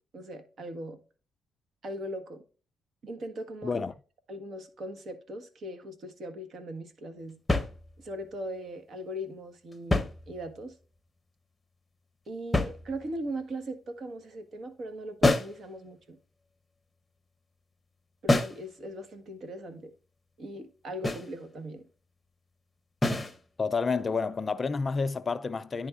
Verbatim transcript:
no sé, algo, algo loco. Intento como Bueno, algunos conceptos que justo estoy aplicando en mis clases, sobre todo de algoritmos y, y datos. Y creo que en alguna clase tocamos ese tema, pero no lo profundizamos mucho. Pero sí, es, es bastante interesante y algo complejo también. totalmente. Bueno, cuando aprendas más de esa parte más técnica,